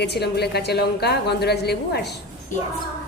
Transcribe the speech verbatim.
গেছিলাম বলে কাঁচা লঙ্কা, গন্ধরাজ লেবু আর পেঁয়াজ।